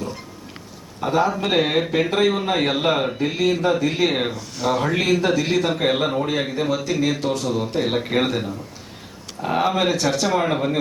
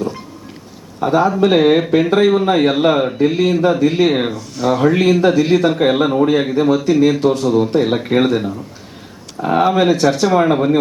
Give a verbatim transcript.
ಅದಾದಮೇಲೆ ಪೆನ್ ಡ್ರೈವನ್ನ ಎಲ್ಲ ಡೆಲ್ಲಿಯಿಂದ ದಿಲ್ಲಿ ಹಳ್ಳಿಯಿಂದ ದಿಲ್ಲಿ ತನಕ ಎಲ್ಲ ನೋಡಿ ಆಗಿದೆ, ಮತ್ತಿನ್ನೇನು ತೋರಿಸೋದು ಅಂತ ಎಲ್ಲ ಕೇಳಿದೆ ನಾನು. ಆಮೇಲೆ ಚರ್ಚೆ ಮಾಡೋಣ ಬನ್ನಿ.